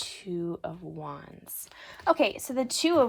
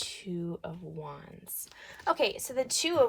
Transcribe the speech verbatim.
Two of Wands. Okay, so the Two of